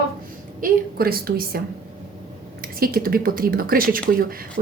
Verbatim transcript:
і користуйся, скільки тобі потрібно. Кришечкою